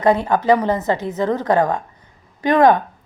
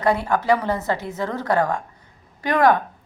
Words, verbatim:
पालकांनी आपल्या मुलांसाठी जरूर करावा. पिवळा